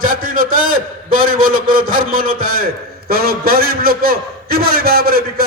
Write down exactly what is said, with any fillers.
ଜାତି ନଥାଏ, ଗରିବ ଲୋକର ଧର୍ମ ନଥାଏ। ତେଣୁ ଗରିବ ଲୋକ କିଭଳି ଭାବରେ ବିକାଶ